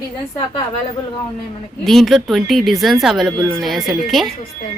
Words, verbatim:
Designs దాకా available గా ఉన్నాయి మనకి. దీంట్లో ట్వంటీ డిజైన్స్ అవైలబుల్ ఉన్నాయి అసలుకి.